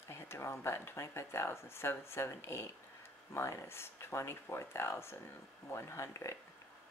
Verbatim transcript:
I hit the wrong button, twenty-five thousand seven hundred seventy-eight minus twenty-four thousand one hundred